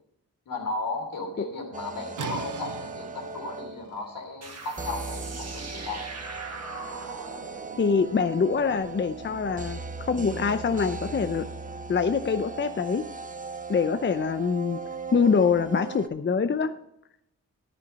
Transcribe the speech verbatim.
Nhưng mà nó kiểu cái việc mà bẻ đũa với cả việc cắt đũa đi là nó sẽ khác nhau một cái gì. Thì bẻ đũa là để cho là không một ai sau này có thể lấy được cây đũa phép đấy để có thể là mưu đồ là bá chủ thế giới nữa.